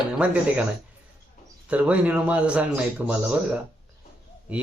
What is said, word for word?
म्हणते ते का नाही. तर बहिणीनं माझं सांगणं आहे तुम्हाला बरं का,